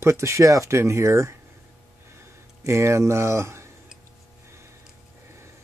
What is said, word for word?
put the shaft in here, and uh,